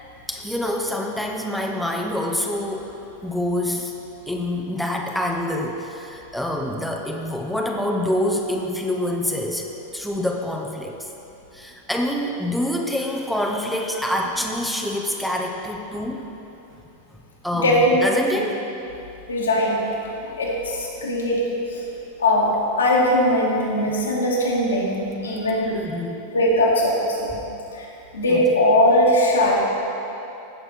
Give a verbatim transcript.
You know, sometimes my mind also goes in that angle. Um, the it- what about those influences through the conflicts? I mean, do you think conflicts actually shapes character too? Um, Then doesn't it? resign. It's create uh, argument, misunderstanding, even breakups also. They all sharp.